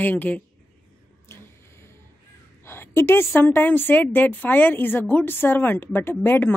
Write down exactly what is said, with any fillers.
रहेंगे। It is sometimes said that fire is a good servant but a bad